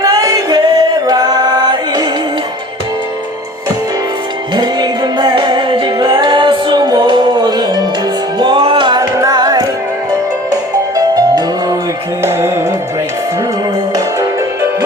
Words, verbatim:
ในเวลาMake the magic last so more than just one night. I know we could break through it.